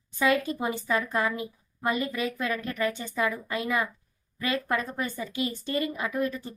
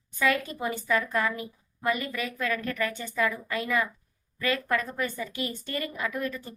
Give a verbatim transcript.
Side కి పోనిస్తాడు కార్ని. మళ్ళీ బ్రేక్ వేయడానికి ట్రై చేస్తాడు. అయినా బ్రేక్ పడకపోయేసరికి స్టీరింగ్ అటు ఇటు